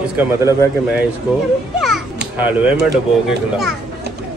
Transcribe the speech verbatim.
इसका मतलब है कि मैं इसको हलवे में डुबो के खिलाऊँ।